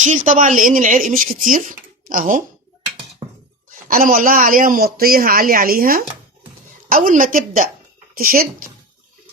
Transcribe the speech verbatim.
شيل طبعا لان العرق مش كتير اهو. انا مولعه عليها موطيه، هعلي عليها. اول ما تبدا تشد